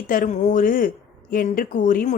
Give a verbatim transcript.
தரும் ஊறு என்று கூறி